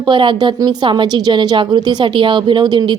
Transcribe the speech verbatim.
पर आध्यात्मिक सामाजिक जनजागृतीसाठी या अभिनव दिंडीचं